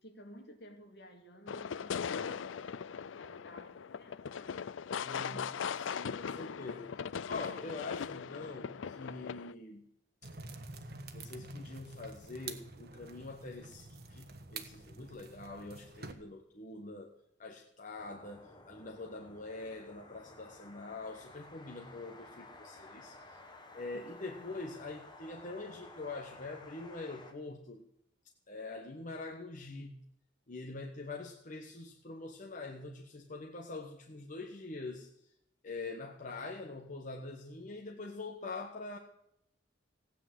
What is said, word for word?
fica muito tempo viajando. Com certeza. Ó, eu acho então que vocês podiam fazer um caminho até Recife. Recife é muito legal, eu acho que tem vida noturna, agitada, ali na Rua da Moeda, na Praça do Arsenal, super combina com o perfil de vocês. É, e depois, aí tem até uma dica, eu acho, vai abrir um aeroporto é, ali em Maragogi, e ele vai ter vários preços promocionais. Então, tipo, vocês podem passar os últimos dois dias é, na praia, numa pousadazinha, e depois voltar para